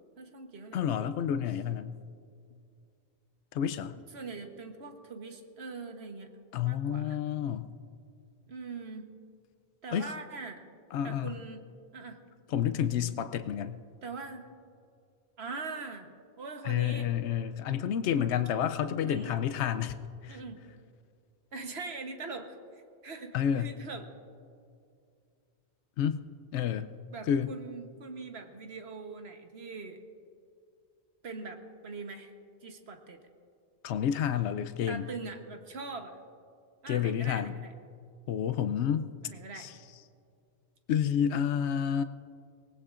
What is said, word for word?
แล้วช่องเกี่ยวอะไรอ้าวเหรอแล้วคนดูไหนอย่างนั้นทวิชเหรอส่วนใหญ่จะเป็นพวกทวิชเอออะไรอย่างเงี้ยอ๋อมากกว่าอืมแต่เอ้ยว่าอ่าอ่าแต่คุณอ่ะอ่ะผมนึกถึง G Spotted เหมือนกันแต่ว่าอ่าโอ้ยคเออนนี้เออเอออันนี้เขาเล่นเกมเหมือนกันแต่ว่าเขาจะไปเด่นทางนิทาน อืมอืมอ่ะใช่อันนี้ตลก เอ อันนี้ตอลกหึเออแบบคือคุณคุณมีแบบวิดีโอไหนที่เป็นแบบอันนี้ไหม G-Spotted อะของนิทานเหรอหรือเกตามตึงอ่ะแบบชอบอ่ะเกมหอันไหนก็ได้รือนิทานอันไหนก็ได้โหผมอันไหนก็ได้ อีอ่า